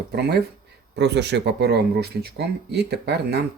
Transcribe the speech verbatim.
промив, просушив паперовим рушничком і тепер нам